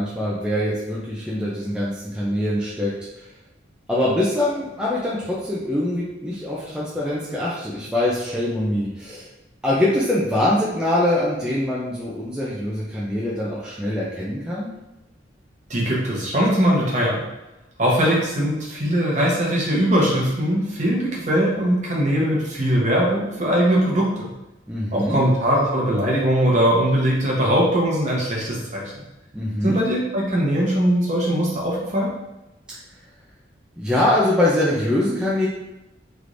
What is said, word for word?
Manchmal, wer jetzt wirklich hinter diesen ganzen Kanälen steckt. Aber bislang habe ich dann trotzdem irgendwie nicht auf Transparenz geachtet. Ich weiß, shame on me. Aber gibt es denn Warnsignale, an denen man so unseriöse Kanäle dann auch schnell erkennen kann? Die gibt es. Schauen wir uns mal im Detail an. Auffällig sind viele reißerische Überschriften, fehlende Quellen und Kanäle mit viel Werbung für eigene Produkte. Mhm. Auch Kommentare voller Beleidigungen oder unbelegte Behauptungen sind ein schlechtes Zeichen. Mhm. Sind bei dir bei Kanälen schon solche Muster aufgefallen? Ja, also bei seriösen Kanälen